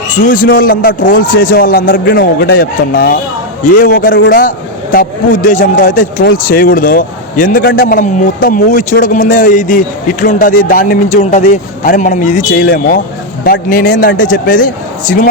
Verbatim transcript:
చూసిన వాళ్ళంతా ట్రోల్స్ చేసే వాళ్ళందరికీ నేను ఒకటే చెప్తున్నా, ఏ ఒకరు కూడా తప్పు ఉద్దేశంతో అయితే ట్రోల్స్ చేయకూడదు. ఎందుకంటే మనం మొత్తం మూవీ చూడకముందే ఇది ఇట్లుంటుంది, దాన్ని మించి ఉంటుంది అని మనం ఇది చేయలేము. బట్ నేనేందంటే చెప్పేది, సినిమా